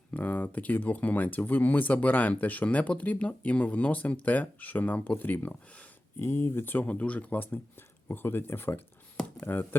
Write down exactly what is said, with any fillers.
таких двох моментів. Ми забираємо те, що не потрібно, і ми вносимо те, що нам потрібно. І від цього дуже класний виходить ефект.